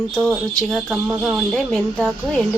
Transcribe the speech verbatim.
ఎంతో రుచిగా కమ్మగా ఉండే మెంతాకు ఎండు